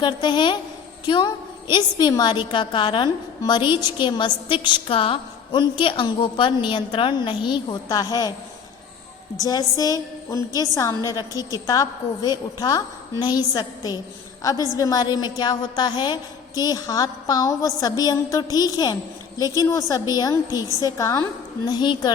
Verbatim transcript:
करते हैं। क्यों? इस बीमारी का कारण मरीज के मस्तिष्क का उनके अंगों पर नियंत्रण नहीं होता है। जैसे उनके सामने रखी किताब को वे उठा नहीं सकते। अब इस बीमारी में क्या होता है कि हाथ पाँव वो सभी अंग तो ठीक है, लेकिन वो सभी अंग ठीक से काम नहीं कर